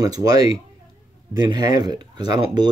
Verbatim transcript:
its way, then have it, because I don't believe